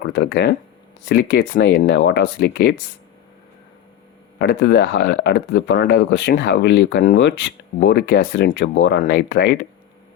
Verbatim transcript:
கொடுத்துருக்கேன். சிலிகேட்ஸ்னால் என்ன, what are silicates. அடுத்தது அடுத்தது பன்னெண்டாவது question, how will you convert boric acid into boron nitrite.